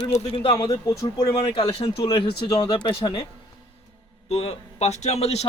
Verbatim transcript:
এর মধ্যে কিন্তু আমাদের প্রচুর পরিমাণে কালেকশন চলে এসেছে জনতা ফ্যাশনে। তো ফার্স্টে আমরা যে